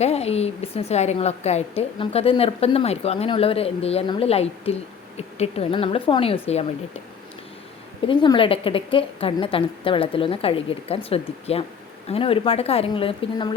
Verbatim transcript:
ഈ ബിസിനസ് കാര്യങ്ങളൊക്കെ ആയിട്ട് നമുക്കത് നിർബന്ധമായിരിക്കും. അങ്ങനെയുള്ളവർ എന്ത് ചെയ്യുക, നമ്മൾ ലൈറ്റിൽ ഇട്ടിട്ട് വേണം നമ്മൾ ഫോൺ യൂസ് ചെയ്യാൻ വേണ്ടിയിട്ട്. പിന്നെ നമ്മൾ ഇടയ്ക്കിടയ്ക്ക് കണ്ണ് തണുത്ത വെള്ളത്തിലൊന്ന് കഴുകിയെടുക്കാൻ ശ്രദ്ധിക്കുക. അങ്ങനെ ഒരുപാട് കാര്യങ്ങൾ. പിന്നെ നമ്മൾ